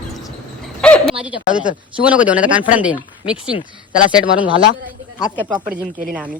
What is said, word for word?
शिव नको देऊ ना, कान फडन देईन. मिक्सिंग त्याला सेट मारून झाला. आज काय प्रॉपर जिम केली ना आम्ही.